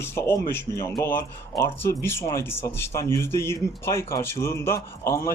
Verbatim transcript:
on beş milyon dolar artı bir sonraki satıştan yüzde yirmi pay karşılığında anlaşıldı.